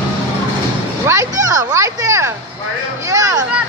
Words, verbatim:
Right there, right there. Right here? Yeah.